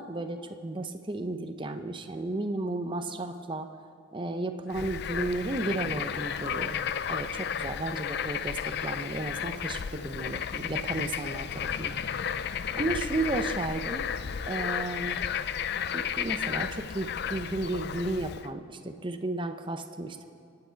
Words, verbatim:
böyle çok basite indirgenmiş, yani minimum masrafla e, yapılan düğünlerin bir araya olduğunu. Evet, çok güzel. Bence de böyle desteklenmeli, en azından teşvik edilmeli yapan insanlar tarafından. Ama şunu da yaşardım. E, mesela çok iyi, düzgün bir düğün yapan, işte düzgünden kastım işte